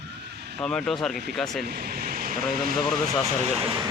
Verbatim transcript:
टोमॅटोसारखे पीक असेल तर एकदम जबरदस्त असा रिझल्ट येतो.